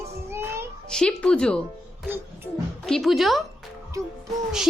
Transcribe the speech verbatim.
শিব পুজো কি পুজো?